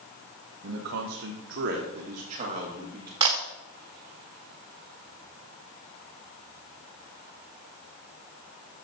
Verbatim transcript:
in the constant dread that his child would be taken.